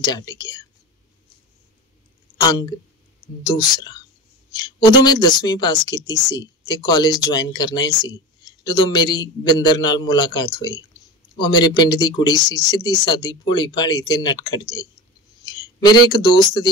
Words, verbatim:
जड़ गया। अंग दूसरा, उदों मैं दसवीं पास की सी ते कॉलेज ज्वाइन करना ही सी जदों मेरी बिंदर नाल मुलाकात हुई। वो मेरे पिंड दी कुड़ी सी, सीधी सादी भोली भाली ते नटखट जाई। मेरे एक दोस्त दी